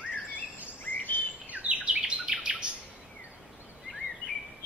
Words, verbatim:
(no speech)